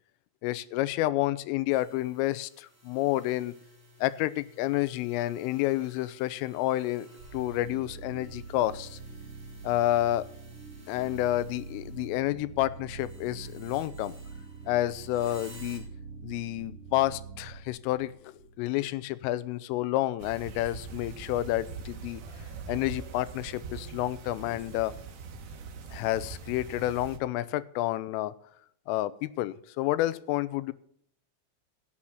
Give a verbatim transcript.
Rus- Russia wants India to invest more in aquatic energy, and India uses Russian oil in, to reduce energy costs. Uh, and uh, the the energy partnership is long term, as uh, the the past historic relationship has been so long, and it has made sure that the, the energy partnership is long term, and uh, has created a long term effect on uh, uh, people. So what else point would you